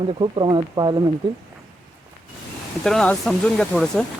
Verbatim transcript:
म्हणजे खूप प्रमाणात पाहायला मिळतील. मित्रांनो आज समजून घ्या थोडंसं,